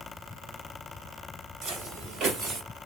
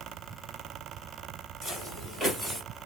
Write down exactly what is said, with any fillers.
(no speech)